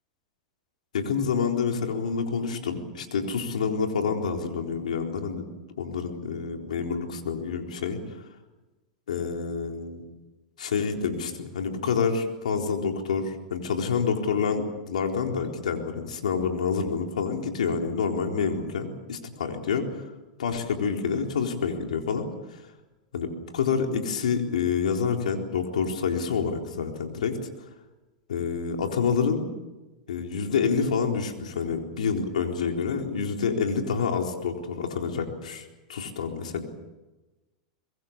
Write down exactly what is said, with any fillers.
Yakın zamanda mesela onunla konuştum. İşte TUS sınavına falan da hazırlanıyor bir yandan. Hani onların e, memurluk sınavı gibi bir şey. E, Şey demişti. Hani bu kadar fazla doktor, hani çalışan doktorlardan da giden var. Hani sınavlarına hazırlanıp falan gidiyor. Hani normal memurken istifa ediyor. Başka bir ülkede çalışmaya gidiyor falan. Hani bu kadar eksi e, yazarken doktor sayısı olarak zaten direkt e, atamaların e, yüzde elli falan düşmüş. Hani bir yıl önceye göre yüzde elli daha az doktor atanacakmış TUS'tan mesela.